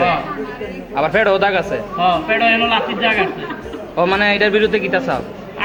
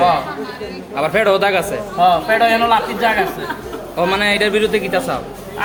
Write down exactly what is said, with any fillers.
আবার ফেডও দাগ আছে হ্যাঁ ফেডও এনো লাতির দাগ আছে ও মানে এটার বিরুদ্ধে কিতা চাও